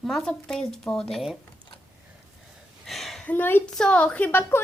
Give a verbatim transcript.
Masa tutaj jest wody. No i co? Chyba